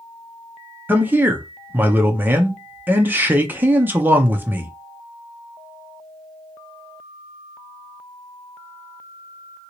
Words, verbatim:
Come here, my little man, and shake hands along with me.